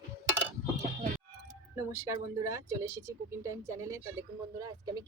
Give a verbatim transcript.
নমস্কার বন্ধুরা, চলে এসেছি কুকিং টাইম চ্যানেলে। তা দেখুন বন্ধুরা, আজকে আমি